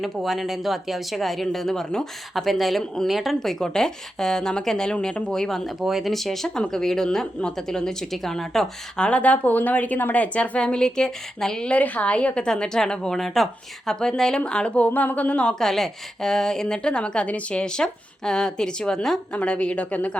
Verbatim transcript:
പോകാനുണ്ട്, എന്തോ അത്യാവശ്യ കാര്യമുണ്ടെന്ന് പറഞ്ഞു. അപ്പോൾ എന്തായാലും ഉണ്ണിയേട്ടൻ പോയിക്കോട്ടെ, നമുക്ക് എന്തായാലും ഉണ്ണിയേട്ടൻ പോയി വന്ന് പോയതിന് ശേഷം നമുക്ക് വീടൊന്ന് മൊത്തത്തിലൊന്ന് ചുറ്റി കാണാം കേട്ടോ. ആളതാ പോകുന്ന വഴിക്ക് നമ്മുടെ എച്ച് ആർ ഫാമിലിക്ക് നല്ലൊരു ഹായ് ഒക്കെ തന്നിട്ടാണ് പോകണം കേട്ടോ. അപ്പോൾ എന്തായാലും ആൾ പോകുമ്പോൾ നമുക്കൊന്ന് നോക്കാം അല്ലേ, എന്നിട്ട് നമുക്കതിന് ശേഷം തിരിച്ചു വന്ന് നമ്മുടെ വീടൊക്കെ ഒന്ന്